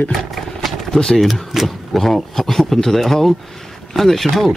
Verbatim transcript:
Let's see, we'll hop into that hole, and that should hold.